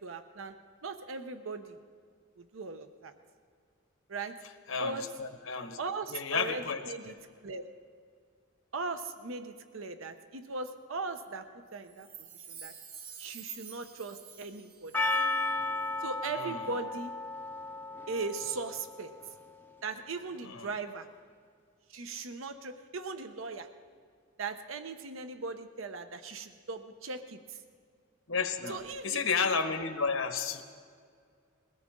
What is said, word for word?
you have planned. Not everybody will do all of that, right? I But understand. I understand. Yeah, us you have a already point made there. it clear. Us made it clear that it was us that put her in that position that she should not trust anybody. So everybody a suspect, that even the driver, she should not tru- even the lawyer, that anything anybody tell her that she should double check it. Yes, So now. if You say they have how many lawyers?